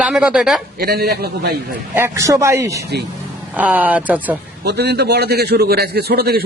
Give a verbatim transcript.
দামে কত এটা? এটা নিলে এক লক্ষ বাইশ ভাই। একশো বাইশ? জি। আচ্ছা আচ্ছা। প্রতিদিন তো বড় থেকে শুরু করে, আজকে ছোট থেকে